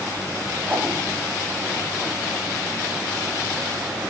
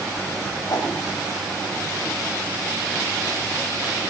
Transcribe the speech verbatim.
(no speech)